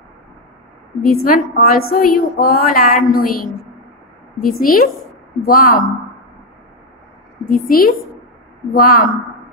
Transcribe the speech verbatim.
This one also you all are knowing. This is worm. This is worm.